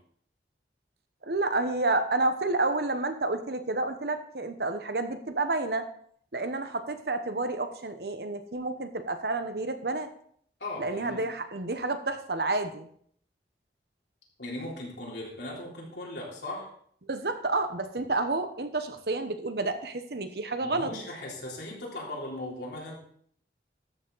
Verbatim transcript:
لأ، هي أنا في الأول لمّا أنت قُلت لي كده، قُلت لك أنت الحاجات دي بتبقى باينة، لإن أنا حطيت في اعتباري option إيه، إن في ممكن تبقى فعلًا غيرة بنات، آه، لإنها دي يعني ح دي حاجة بتحصل عادي. يعني ممكن تكون غيرة بنات وممكن تكون لأ، صح؟ بالضبط آه، بس أنت أهو أنت شخصيًا بتقول بدأت أحس إن في حاجة مش غلط. أحس، هسه هي بتطلع برّه الموضوع مثلًا